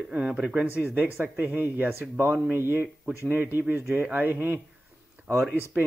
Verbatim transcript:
Frequencies देख सकते हैं। या सिट बाउन में ये कुछ नए टीपीज जो है आए हैं और इस पे